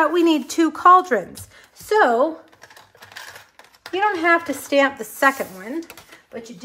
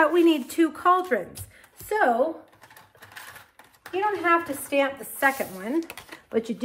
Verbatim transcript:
We need two cauldrons. So you don't have to stamp the second one, but you do